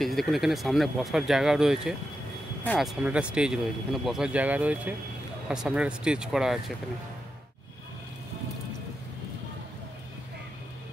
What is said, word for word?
দেখুন এখানে সামনে বসার জায়গা রয়েছে, হ্যাঁ, আর সামনে একটা স্টেজ রয়েছে, এখানে বসার জায়গা রয়েছে আর সামনে একটা স্টেজ করা আছে এখানে।